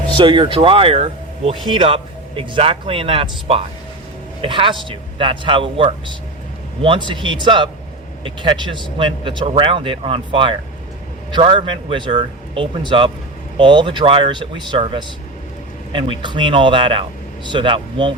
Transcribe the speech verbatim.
So your dryer will heat up exactly in that spot. It has to. That's how it works. Once it heats up, it catches lint that's around it on fire. Dryer Vent Wizard opens up all the dryers that we service, and we clean all that out, so that won't